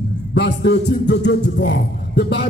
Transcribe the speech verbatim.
verse eighteen to twenty-four. The Bible